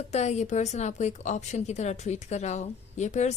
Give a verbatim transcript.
सकता है ये पर्सन आपको एक ऑप्शन की तरह ट्रीट कर रहा हो, ये